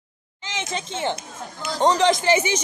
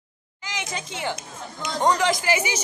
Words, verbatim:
Gente, aqui, ó. Um, dois, três e